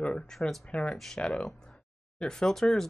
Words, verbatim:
or transparent shadow. Your filter is